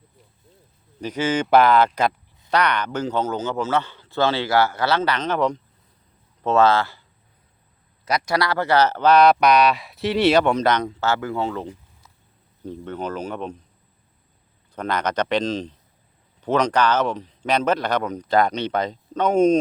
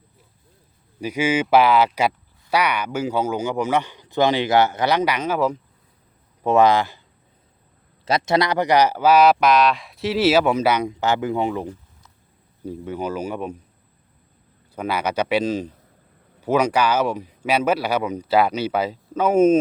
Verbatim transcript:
นี่คือปลากัดต้าบึงของหลวงครับผมเนาะช่วงนี้ก็กำลังดังครับผมเพราะว่ากัดชนะเพื่อว่าปลาที่นี่ครับผมดังปลาบึงของหลวงนี่บึงของหลวงครับผมส่วนหน้าก็จะเป็นภูลังกาครับผมแมนเบิร์ดแหละครับผมจากนี่ไปน้อง